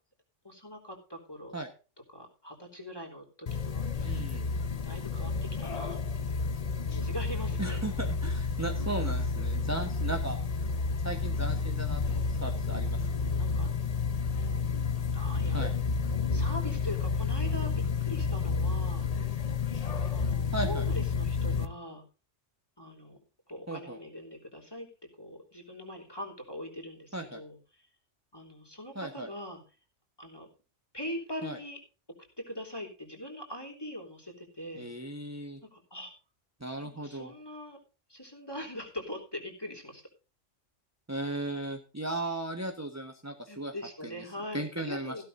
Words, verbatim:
幼かった頃はい。とか、二十歳ぐらいの時とは、だいぶ変わってきたなって感じがありますね。な、そうなんですね。斬新、なんか、最近斬新だなと思ってサービスあります。なんか、ああ、いや、はい。サービスというか、この間びっくりしたのは、あの、はいはい。ホームレスの人が、あの、こう、おほう金をほ恵んでくださいって、こう、自分の前に缶とか置いてるんですう。はいはい。けど、あの、そのはいはい。方が、あの、ペイパルはい。に送ってくださいって自分の アイディー を載せてて、ええなんか、あ、なるなんかそほど。んな進んだんだと思ってびっくりしました。ええいやー、ありがとうございます。なんかすえごいでしたね。発見です。はい。勉強ありがとうになりました。